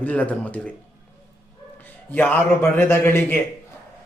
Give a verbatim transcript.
ಇಲ್ಲದರ ಮದುವೆ. ಯಾರು ಬರೆದ ಗಳಿಗೆ